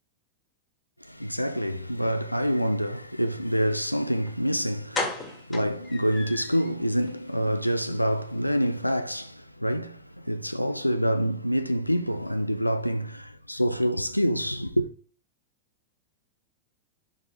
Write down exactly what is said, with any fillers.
Exactly. But I wonder if there's something missing. Like going to school isn't uh, just about learning facts, right? It's also about meeting people and developing social skills.